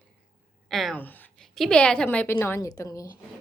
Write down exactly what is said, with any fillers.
อ้าวพี่แบร์ทำไมไปนอนอยู่ตรงนี้